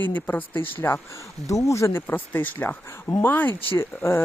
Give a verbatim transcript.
Непростий шлях, дуже непростий шлях. Маючи е,